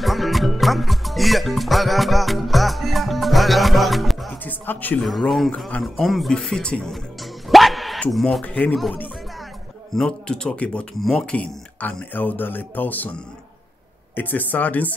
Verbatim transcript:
It is actually wrong and unbefitting to mock anybody, not to talk about mocking an elderly person. It's a sad incident.